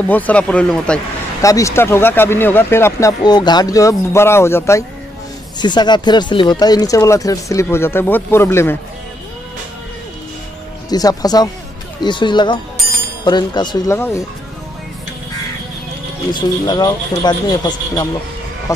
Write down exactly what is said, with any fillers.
बहुत सारा प्रॉब्लम होता है, कभी स्टार्ट होगा कभी नहीं होगा, फिर अपने आप वो घाट जो है बड़ा हो जाता है, शीशा का थ्रेड स्लिप होता है, नीचे वाला थ्रेड स्लिप हो जाता है, बहुत प्रॉब्लम है। शीशा फंसाओ, ये स्विच लगाओ और इनका स्विच लगाओ, ये ये स्विच लगाओ, फिर बाद में ये फंसाएंगे हम लोग।